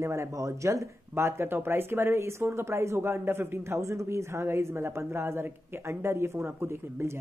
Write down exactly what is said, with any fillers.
वाला है बहुत जल्द। बात करता हूँ प्राइस के बारे में, इस फोन का प्राइस होगा अंडर फिफ्टीन थाउजेंड रुपीज। हाँ गाइज, मतलब पंद्रह हजार के अंडर ये फोन आपको देखने मिल जाएगा।